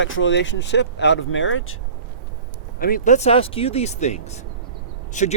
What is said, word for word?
sexual relationship out of marriage? I mean, let's ask you these things. Should